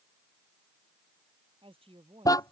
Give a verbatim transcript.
As to your voice.